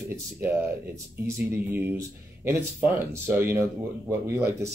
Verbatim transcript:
It's uh, it's easy to use, and it's fun. So, you know, what we like to